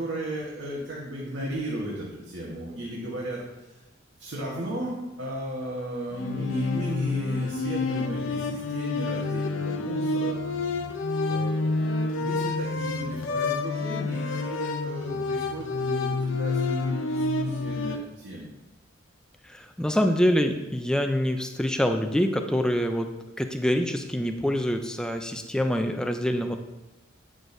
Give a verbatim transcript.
которые как бы игнорируют эту тему или говорят, все равно э, мы не следуем этой системе раздельного мусора. Если такие люди в размышлении, происходит дискуссия на эту тему. На самом деле я не встречал людей, которые вот категорически не пользуются системой раздельного